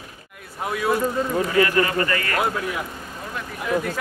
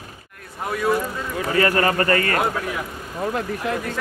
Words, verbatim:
How are you? Good, sir आप बताइए। बहुत बढ़िया।